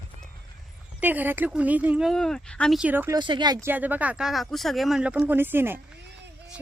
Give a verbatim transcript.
ते घरातले कुणीच नाही. आम्ही चिरकलो सगळे, आजी आजोबा काका काकू सगळे म्हणलं पण कोणीच नाही.